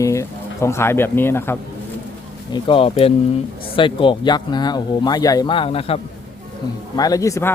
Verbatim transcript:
ของขายแบบนี้นะครับนี่ก็เป็นไส้กรอกยักษ์นะฮะโอ้โหไม้ใหญ่มากนะครับไม้ละยี่สิบห้า